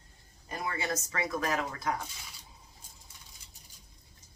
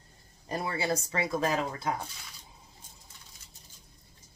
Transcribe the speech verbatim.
And we're going to sprinkle that over top.